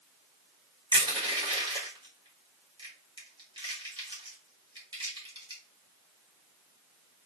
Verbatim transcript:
(no speech)